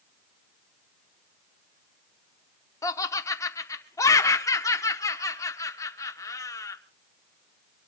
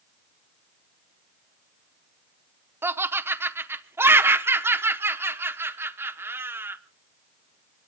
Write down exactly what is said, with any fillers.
(no speech)